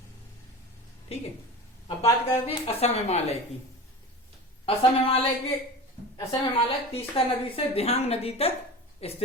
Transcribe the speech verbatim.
ठीक है। अब बात करते हैं असम हिमालय की। असम हिमालय के असम हिमालय तीस्ता नदी से दिहांग नदी तक